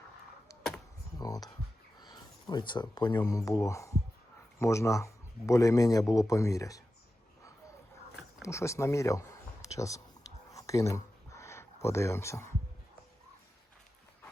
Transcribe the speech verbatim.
От. І це по ньому було, можна більш-менш було поміряти. Ну, щось наміряв. Зараз вкинемо, подивимося.